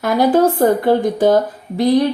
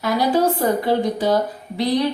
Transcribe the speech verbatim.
another circle with a bead